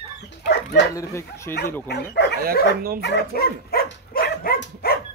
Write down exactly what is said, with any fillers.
Diğerleri pek şey değil o konuda. Ayaklarının omzuna atalım mı?